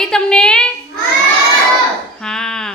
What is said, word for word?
તમને